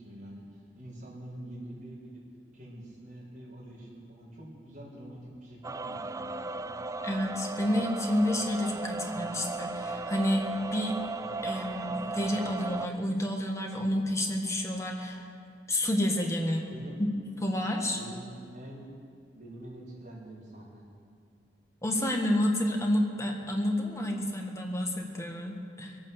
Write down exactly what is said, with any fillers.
İnsanların yeniliğe gidip kendisine ev arayışını falan çok güzel dramatik bir şekilde. Evet, beni filmde şey de çok etkilemişti. Hani bir e, deri alıyorlar, uydu alıyorlar ve onun peşine düşüyorlar. Su gezegeni bu var. Benim en benim en etkilendiğim sahne. O sahne mi hatırla, anı- e, anladın mı hangi sahneden bahsettiğimi?